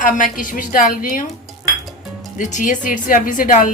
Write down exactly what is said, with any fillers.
अब मैं किशमिश डाल रही हूँ, जो चिया सीड्स भी अभी से डाल